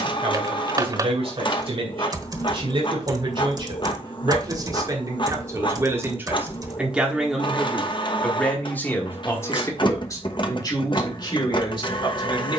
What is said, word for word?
however, was in no respect diminished. She lived upon her jointures, recklessly spending capital as well as interest, and gathering under her roof a rare museum of artistic works, from jewels and curios up to magnificent